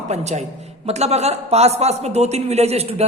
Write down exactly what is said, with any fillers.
पंचायत, मतलब अगर पास पास में दो तीन विलेज स्टूडेंट